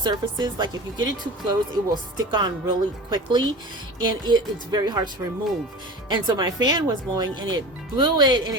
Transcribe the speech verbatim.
surfaces. Like if you get it too close, it will stick on really quickly, and it, it's very hard to remove. And so my fan was blowing, and it blew it, and